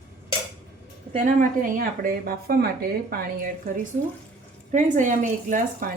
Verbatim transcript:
તેના માટે અહીંયા આપણે બાફવા માટે પાણી એડ કરીશું. ફ્રેન્ડ્સ, અહીંયા મેં એક ગ્લાસ પાણી